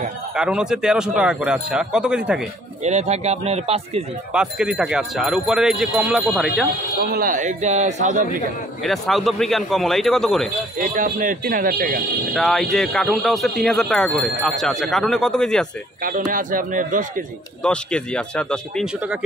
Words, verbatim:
কারণ হচ্ছে তেরোশো টাকা করে। আচ্ছা, কত কেজি থাকে? এর থাকে আপনার পাঁচ কেজি। পাঁচ কেজি থাকে। আচ্ছা, আর উপরের এই যে কমলা কোথার? এটা কমলা, এটা সাউথ আফ্রিকান। এটা সাউথ আফ্রিকান কমলা। এটা কত করে? এটা আপনার তিন হাজার টাকা। এটা এই যে কার্টুনটা হচ্ছে তিন হাজার টাকা করে। আচ্ছা আচ্ছা, কার্টুনে কত কেজি আছে? কার্টুনে আছে আপনার দশ কেজি। দশ কেজি। আচ্ছা, দশ কেজি তিনশো টাকা।